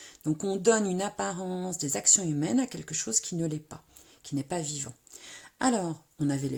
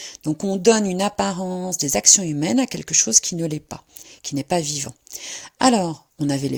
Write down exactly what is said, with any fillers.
Donc on donne une apparence des actions humaines à quelque chose qui ne l'est pas, qui n'est pas vivant. Alors, on avait les